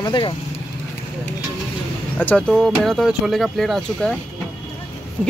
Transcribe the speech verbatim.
मैं देगा। अच्छा तो मेरा तो छोले का प्लेट आ चुका है।